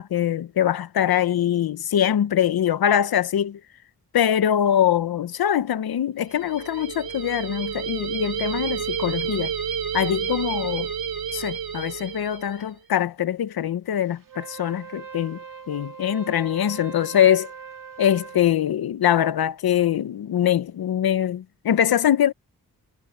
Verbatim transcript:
que, que vas a estar ahí siempre y ojalá sea así. Pero, ¿sabes? También es que me gusta mucho estudiar, me gusta, y, y el tema de la psicología. Allí como, no sé, a veces veo tantos caracteres diferentes de las personas que, que, que entran y eso. Entonces, este, la verdad que me, me empecé a sentir